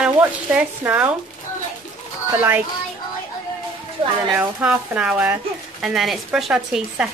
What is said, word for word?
I watched this now for like, I don't know, half an hour, and then it's brush our teeth,